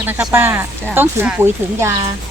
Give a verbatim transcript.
นะคะป้าต้องถึงปุ๋ยถึงยา